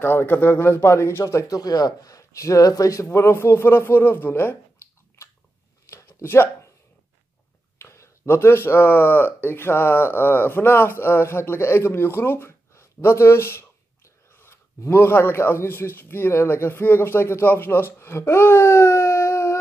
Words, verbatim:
Ik had er ook net een paar dingetjes afsteken, toch? Ja. Dus uh, feesten vooraf, vooraf, vooraf doen, hè? Dus ja. Dat dus. Uh, ik ga uh, vanavond uh, ga ik lekker eten op een nieuwe groep. Dat dus. Morgen ga ik lekker oud en nieuw vieren en lekker vuurwerk afsteken. twaalf uur 's nachts. Uh,